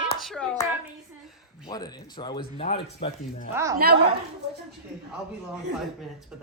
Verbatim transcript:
Intro. Good job, Mason. What an intro. I was not expecting that. Wow. Never. Wow. Okay, I'll be long five minutes, but